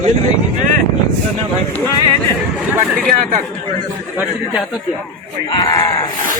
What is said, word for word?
बाटली घ्या हातात, बाटली घ्या हातात.